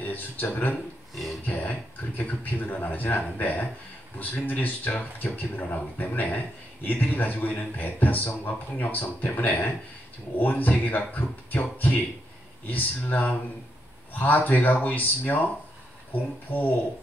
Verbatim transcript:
숫자들은 이렇게 그렇게 급히 늘어나지는 않은데 무슬림들의 숫자가 급격히 늘어나기 때문에 이들이 가지고 있는 배타성과 폭력성 때문에 지금 온 세계가 급격히 이슬람화돼가고 있으며 공포